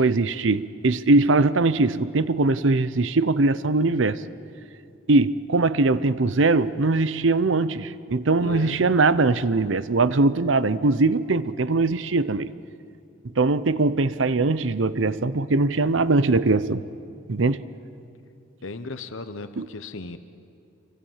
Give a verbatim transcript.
existir. Ele fala exatamente isso. O tempo começou a existir com a criação do universo. E, como aquele é o tempo zero, não existia um antes. Então, não existia nada antes do universo. O absoluto nada. Inclusive o tempo. O tempo não existia também. Então, não tem como pensar em antes da criação, porque não tinha nada antes da criação. Entende? É engraçado, né? Porque, assim,